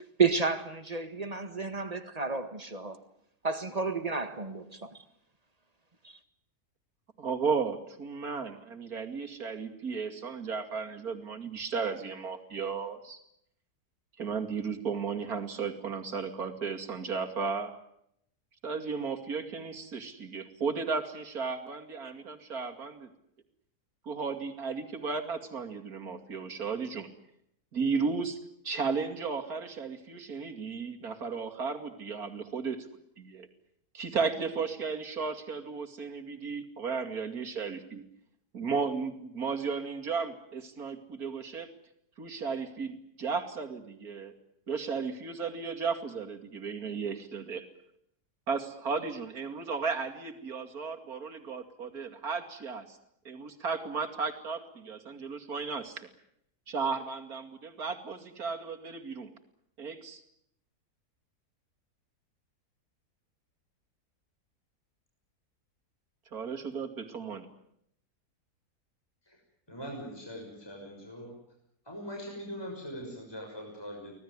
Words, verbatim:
به چرخونی جای دیگه من ذهنم بهت خراب میشه ها. پس این کارو دیگه نکن لطفا. آقا تو من امیرعلی شریفی احسان جعفرنژاد مانی بیشتر از یه مافیاست که من دیروز با مانی همسایت کنم سر کارت احسان جعفر؟ بیشتر از یه مافیا که نیستش دیگه. خودت افشین شهروندی، امیرم شهرونده. تو هادی علی که باید حتما یه دونه مافیا باشه. هادی جون دیروز چالش آخر شریفی رو شنیدی؟ نفر آخر بود دیگه، قبل خودت بود دیگه. کی تکلیفاش کردی شارژ کرد و حسین بیدی؟ آقای امیرعلی شریفی. ما مازیار اینجا هم اسنایپ بوده باشه تو شریفی جف زده دیگه، یا شریفی رو زده یا جف رو زده دیگه، به اینا یک داده. پس هادی جون امروز آقای علی بیازار با رول گادفادر هر چی هست امروز تک اومد تک رفت دیگه، اصلا جلوش وای نسته. شهروندم بوده بعد بازی کرده باید بره بیرون. اکس چالشو داد به تو مانی. به من دادی شریفی چالنجو؟ اما من که میدونم چرا احسان جعفر رو تارگت